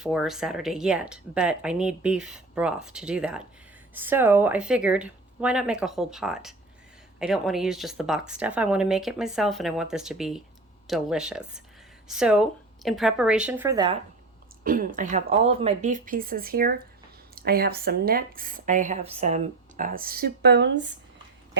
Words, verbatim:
for Saturday yet, but I need beef broth to do that. So I figured, why not make a whole pot? I don't want to use just the box stuff. I want to make it myself, and I want this to be delicious. So in preparation for that, I have all of my beef pieces here. I have some necks. I have some uh, soup bones.